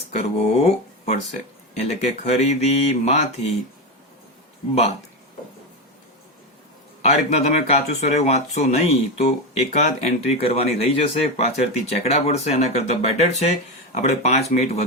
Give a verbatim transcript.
કરવો પડશે, એટલે કે ખરીદી માંથી બાદ. આ રીતના તમે કાચું સ્વરે વાંચશો નહીં તો એકાદ એન્ટ્રી કરવાની રહી જશે, પાછળથી ચેકડા પડશે. એના કરતા બેટર છે આપણે પાંચ મિનિટ